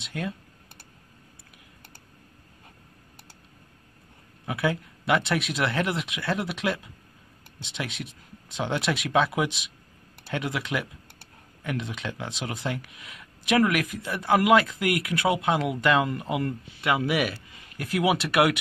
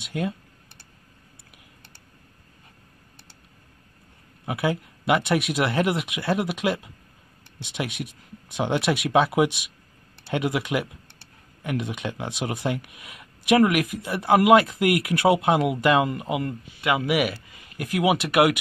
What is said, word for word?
here. Okay, that takes you to the head of the head of the clip. This takes you, sorry, that takes you backwards. Head of the clip, end of the clip, that sort of thing. Generally, if, unlike the control panel down on down there, if you want to go to